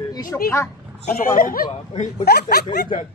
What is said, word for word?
Isok ha? Ano ka? Maghintay kayo dyan.